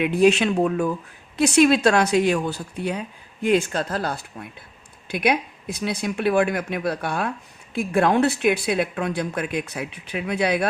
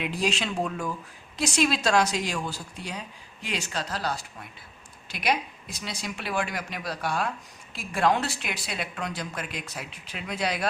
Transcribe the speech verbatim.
Radiation बोल लो, किसी भी तरह से ये हो सकती है। ये इसका था लास्ट पॉइंट, ठीक है। इसने सिंपली वर्ड में अपने कहा कि ग्राउंड स्टेट से इलेक्ट्रॉन जंप करके एक्साइटेड स्टेट में जाएगा,